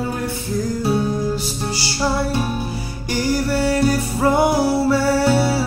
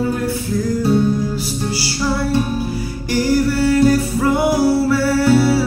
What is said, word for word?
refuse to shine, even if romance